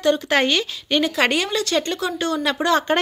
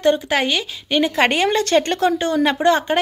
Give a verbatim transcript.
దొరుకుతాయి. నేను కడియంలో చెట్లు కొంటూ ఉన్నప్పుడు అక్కడ